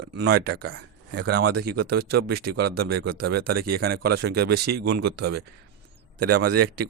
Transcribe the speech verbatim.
নয় টাকা। এখন আমাদের কী করতে হবে, চব্বিশটি কলার দাম বের করতে হবে। তাহলে কি এখানে কলার সংখ্যা বেশি, গুণ করতে হবে। তাহলে আমাদের একটি